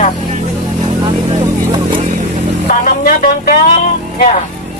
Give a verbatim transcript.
Tanamnya dangkal, ya.